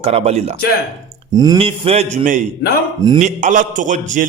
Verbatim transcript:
karabali la. Tiɲɛ. Ni fɛn jumɛn ye? Ni Ala tɔgɔ jɛlen